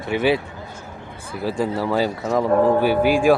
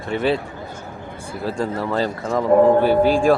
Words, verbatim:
Привет! Сегодня на моем канале новое видео.